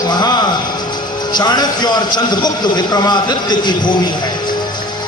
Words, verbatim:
वहां चाणक्य और चंद्रगुप्त विक्रमादित्य की भूमि है।